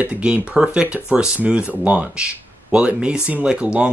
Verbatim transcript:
get the game perfect for a smooth launch. While it may seem like a long